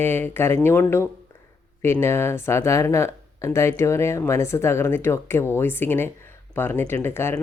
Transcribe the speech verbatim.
കരഞ്ഞുകൊണ്ടും പിന്നെ സാധാരണ എന്തായിട്ട് പറയുക മനസ്സ് തകർന്നിട്ടും ഒക്കെ വോയിസ് ഇങ്ങനെ പറഞ്ഞിട്ടുണ്ട്. കാരണം